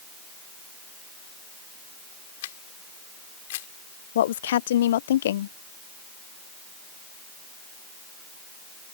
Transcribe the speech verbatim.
What was Captain Nemo thinking?